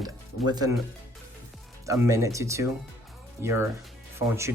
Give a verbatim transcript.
Within a minute to two, your phone should